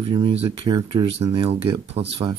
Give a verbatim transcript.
of your music characters, and they'll get plus five.